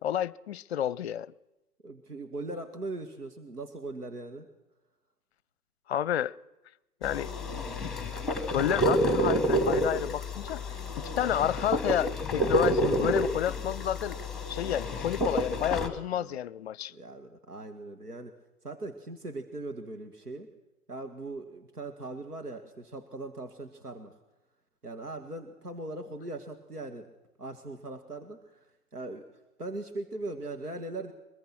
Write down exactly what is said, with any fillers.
Olay bitmiştir oldu yani. Peki, goller hakkında ne düşünüyorsun? Nasıl goller yani? Abi yani goller zaten ayrı ayrı, ayrı bakınca iki tane arka arkaya teknolojisi böyle bir gol atmamız zaten şey yani ikonik olay yani bayağı unutulmaz yani bu maç. Yani aynen öyle. Yani zaten kimse beklemiyordu böyle bir şeyi. Ya bu bir tane tabir var ya işte şapkadan tavşan çıkarmak. Yani harbiden tam olarak onu yaşattı yani Arsenal taraftarı da. Yani ben hiç beklemiyordum yani Real neler